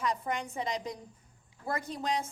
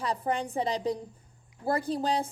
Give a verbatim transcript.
have friends that I've been working with